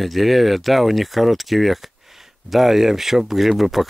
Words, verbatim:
Деревья, да, у них короткий век. Да, я еще грибы показываю.